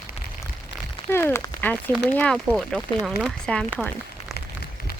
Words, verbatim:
อาจสิบ่ยาวโพดดอกพี่น้องเนาะสามท่อน